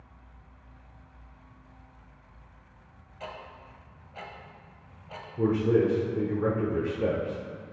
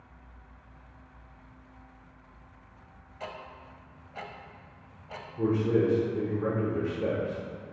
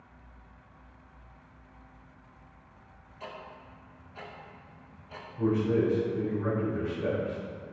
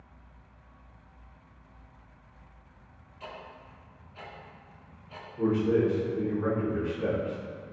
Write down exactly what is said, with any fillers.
What's this? They corrected their steps.